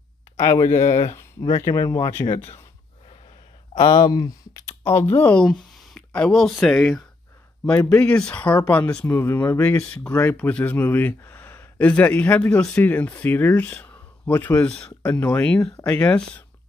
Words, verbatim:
I would uh, recommend watching it. Um, although, I will say, my biggest harp on this movie, my biggest gripe with this movie, is that you had to go see it in theaters, which was annoying, I guess.